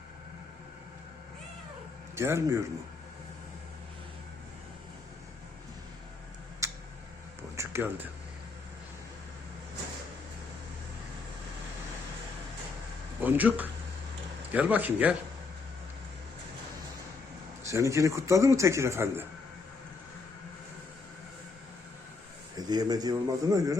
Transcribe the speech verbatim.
Gelmiyor mu? Boncuk geldi. Boncuk. Gel bakayım gel. Seninkini kutladı mı Tekir Efendi? Hediye mediye olmadığına göre